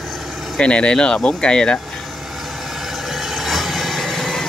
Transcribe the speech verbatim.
Cây này đây nó là bốn cây rồi đó.